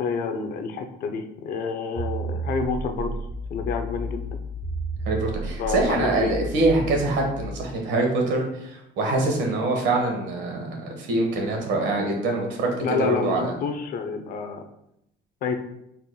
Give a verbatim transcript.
هي الحتة دي آه، هاري بوتر برضه السلسلة دي عجباني جدا. هاري بوتر صحيح، ب- انا بحب. في كذا حد نصحني بهاري بوتر، وحاسس ان هو فعلا آه، فيه امكانيات رائعه جدا، واتفرجت لا كده لا، لو برضو ما على. شفتوش يبقى فايت.